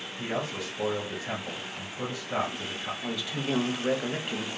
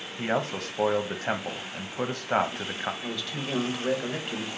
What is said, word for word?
He also spoiled the temple and put a stop to the cup. I was too young to recollect him.